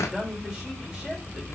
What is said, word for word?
dummy the sheep and shit.